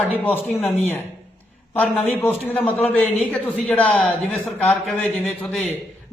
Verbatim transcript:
ਸਾਡੀ ਪੋਸਟਿੰਗ ਨਵੀਂ ਹੈ, ਪਰ ਨਵੀਂ ਪੋਸਟਿੰਗ ਦਾ ਮਤਲਬ ਇਹ ਨਹੀਂ ਕਿ ਤੁਸੀਂ ਜਿਹੜਾ ਜਿਵੇਂ ਸਰਕਾਰ ਕਹੇ ਜਿਵੇਂ ਇੱਥੋਂ ਦੇ